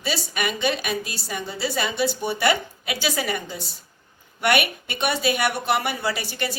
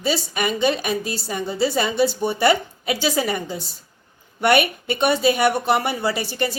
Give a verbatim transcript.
this angle and this angle. These angles both are adjacent angles. Why? Because they have a common vertex. You can see